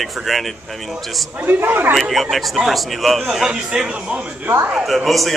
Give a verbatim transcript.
take for granted. I mean, just waking up next to the person you love. You know? The most thing